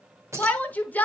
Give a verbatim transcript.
Why won't you die?